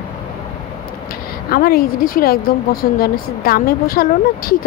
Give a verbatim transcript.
আমার এই জিনিসগুলো একদম পছন্দ না, সে দামে পোষালো না ঠিক